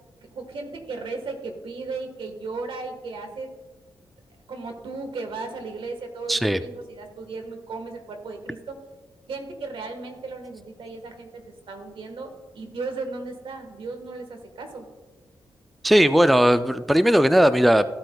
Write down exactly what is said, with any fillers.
gente que reza y que pide y que llora y que hace como tú, que vas a la iglesia todos los Sí, domingos y das tu diezmo y comes el cuerpo de Cristo, gente que realmente lo necesita y esa gente se está hundiendo y Dios ¿en dónde está? Dios no les hace caso. sí, bueno, pr- primero que nada, mira.